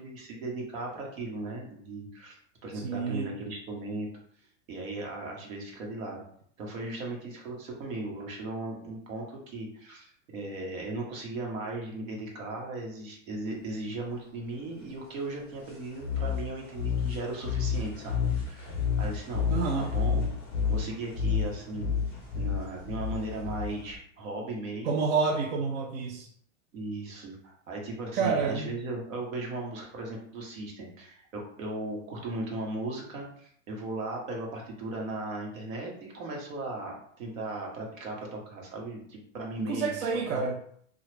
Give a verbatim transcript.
de se dedicar para aquilo, né? De, por exemplo, dar play Sim. naquele instrumento, e aí a- às vezes fica de lado. Então foi justamente isso que aconteceu comigo. Eu cheguei a um, um ponto que é, eu não conseguia mais me dedicar, exi- exi- exigia muito de mim, e o que eu já tinha aprendido, para mim, eu entendi que já era o suficiente, sabe? Aí eu disse, não, tá Aham. bom, vou seguir aqui, assim, na- de uma maneira mais hobby Como mesmo. hobby, como hobby, isso. Isso. Aí, tipo assim, às Cara, vezes eu, eu vejo uma música, por exemplo, do System. Eu, eu curto muito uma música, eu vou lá, pego a partitura na internet e começo a tentar praticar pra tocar, sabe? Tipo, pra mim consegue mesmo, só sair, pra. cara.